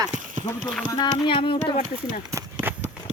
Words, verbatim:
না আমি আমি উঠতে পারতেছি না।